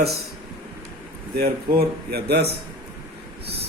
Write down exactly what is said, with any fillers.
Thus, therefore, या thus